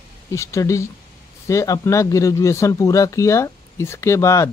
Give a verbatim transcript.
Studies से अपना graduation पूरा किया। इसके बाद